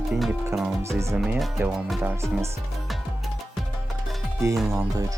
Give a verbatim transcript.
beğenip kanalımızı izlemeye devam edersiniz. Yayınlandığı